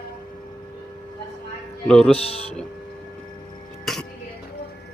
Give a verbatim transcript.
lurus.